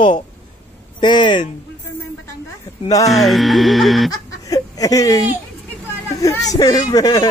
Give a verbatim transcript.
ten, nine, eight, seven,